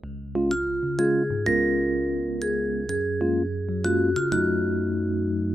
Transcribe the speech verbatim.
(no speech)